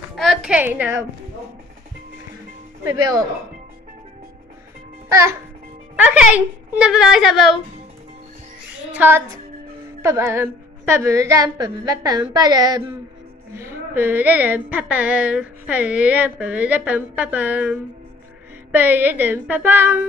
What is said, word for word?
Okay, now. Maybe I will. Uh, okay, never mind, I will. Tot. Ba-bum. Ba-ba-dum. Ba-ba-bum. Ba-dum. Ba-da-dum. Pa-bum. Ba-da-dum. Ba-da-dum. Ba-bum. Ba-da-dum. Ba-bum.